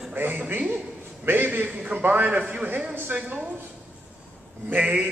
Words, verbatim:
Maybe. Maybe it can combine a few hand signals. Maybe.